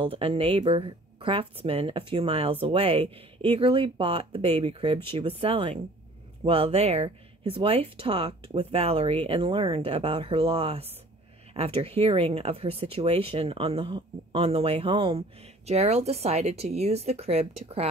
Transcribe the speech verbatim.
A neighbor craftsman a few miles away eagerly bought the baby crib she was selling. While there, his wife talked with Valerie and learned about her loss. After hearing of her situation on the on the way home, Gerald decided to use the crib to craft